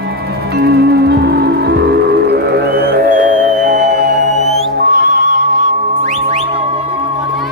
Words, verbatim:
(no speech)